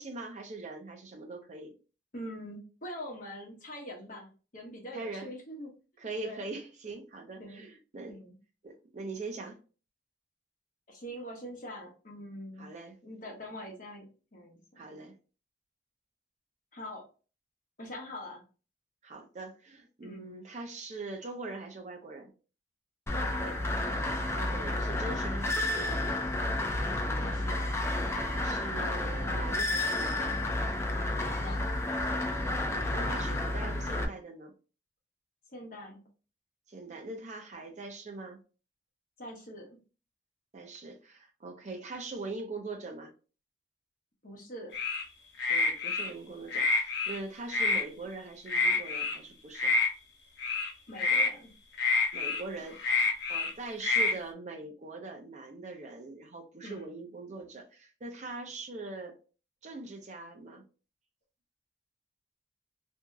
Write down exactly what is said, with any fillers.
西吗？还是人？还是什么都可以？嗯，不然我们猜人吧，人比较有趣。可以可以，行，好的。那那那你先想。行，我先想。嗯，好嘞。你等等我一下，想一下。好嘞。好，我想好了。好的，嗯，他是中国人还是外国人？外国人。是真实的。现代，现代，那他还在世吗？在世，在世。OK， 他是文艺工作者吗？不是，嗯，不是文艺工作者。那他是美国人还是英国人还是不是？美国人。美国人，呃，在世的美国的男的人，然后不是文艺工作者。嗯、那他是政治家吗？